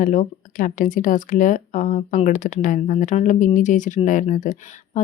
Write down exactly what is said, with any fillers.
ല്ലോ ക്യാപ്റ്റൻസി ടാസ്കിൽ പങ്കെടുത്തിട്ടുണ്ടായിരുന്നത്. എന്നിട്ടാണല്ലോ ബിന്നി ജയിച്ചിട്ടുണ്ടായിരുന്നത്. അപ്പോൾ